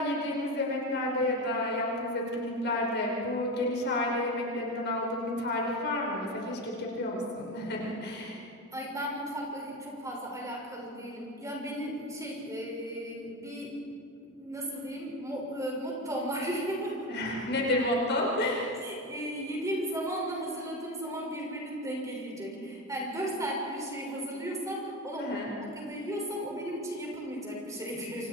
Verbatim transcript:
Yediğiniz yemeklerde ya da yaptığınız etkinliklerde bu geniş aile yemeklerinden aldığın bir tarif var mı? Mesela keşkek yapıyor musun? Ay ben mutfakla çok fazla alakalı değilim. Ya benim şey eee, bir nasıl diyeyim mo, e, mottom var. Nedir motto? Eee, yediğim zamanla hazırladığım zaman birbirini dengeleyecek. Yani dört saat bir şey hazırlıyorsam onu Hı o hı. kadar yiyorsam o benim için yapılmayacak bir şeydir.